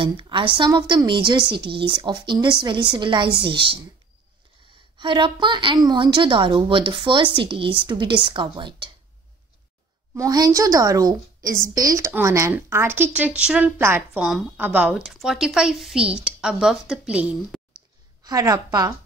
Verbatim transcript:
are some of the major cities of Indus Valley civilization. Harappa and Mohenjo-daro were the first cities to be discovered. Mohenjo-daro is built on an architectural platform about forty-five feet above the plain. Harappa